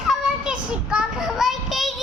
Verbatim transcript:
সবাইকে শিক্ষক সবাইকে